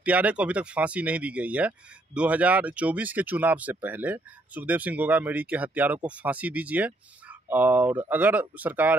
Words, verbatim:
हत्यारे को अभी तक फांसी नहीं दी गई है। दो हज़ार चौबीस के चुनाव से पहले सुखदेव सिंह गोगामेरी के हत्यारों को फांसी दीजिए, और अगर सरकार